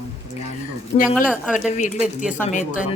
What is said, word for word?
ഞങ്ങൾ അവരുടെ വീട്ടിലെത്തിയ സമയത്ത്